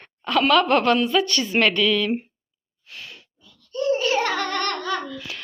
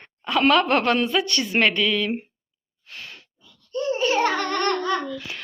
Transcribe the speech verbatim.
Ama babanıza çizmedim.